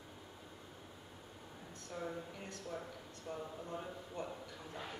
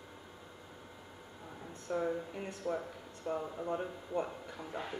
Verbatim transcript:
Uh, and so in this work as well, a lot of what comes up